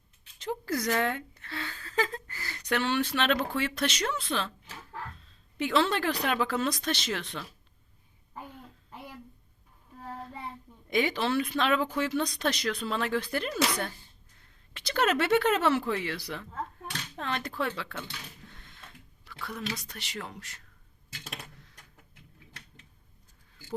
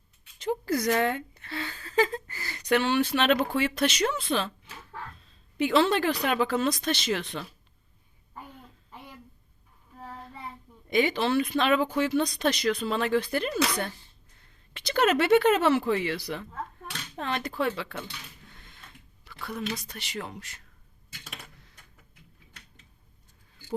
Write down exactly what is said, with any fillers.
Çok güzel. Sen onun üstüne araba koyup taşıyor musun? Bir onu da göster bakalım, nasıl taşıyorsun? Evet, onun üstüne araba koyup nasıl taşıyorsun, bana gösterir misin? Küçük araba, bebek araba mı koyuyorsun? Ha, hadi koy bakalım. Bakalım nasıl taşıyormuş.